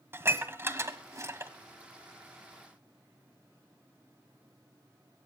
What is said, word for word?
(no speech)